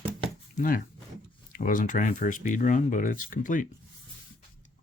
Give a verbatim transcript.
There. I wasn't trying for a speed run, but it's complete.